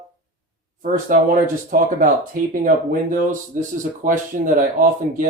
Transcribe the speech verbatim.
First, I want to just talk about taping up windows. This is a question that I often get.